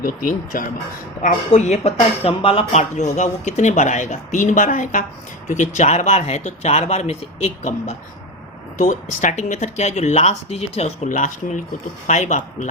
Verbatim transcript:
दो तीन चार बार। तो आपको ये पता है सम वाला पार्ट जो होगा वो कितने बार आएगा, तीन बार आएगा, क्योंकि चार बार है तो चार बार में से एक कम बार। तो स्टार्टिंग मेथड क्या है, जो लास्ट डिजिट है उसको लास्ट में लिखो, तो फाइव आप